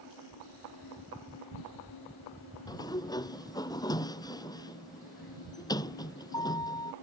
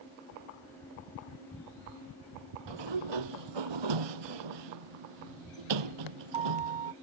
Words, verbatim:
(no speech)